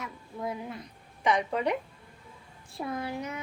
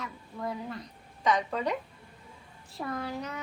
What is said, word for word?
তারপরে সোনা